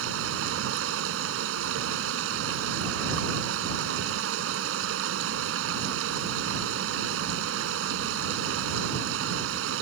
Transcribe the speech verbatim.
(no speech)